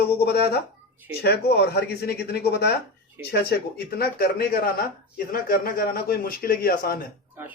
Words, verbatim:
लोगों को बताया था छह को, और हर किसी ने कितने को बताया छह छह को। इतना करने कराना, इतना करना कराना कोई मुश्किल है कि आसान है?